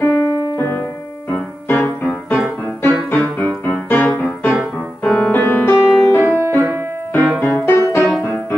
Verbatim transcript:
(no speech)